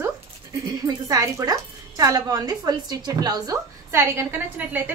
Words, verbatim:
మీకు శారీ కూడా చాలా బాగుంది, ఫుల్ స్టిచ్డ్ బ్లౌజ్. శారీ కనుక నచ్చినట్లయితే